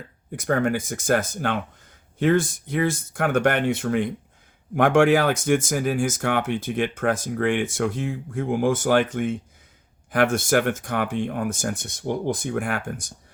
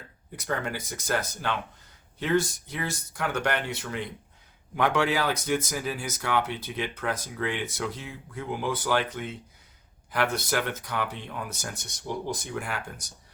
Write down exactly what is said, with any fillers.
experiment success. Now, here's here's kind of the bad news for me. My buddy Alex did send in his copy to get pressed and graded, so he, he will most likely have the seventh copy on the census. We'll, we'll see what happens.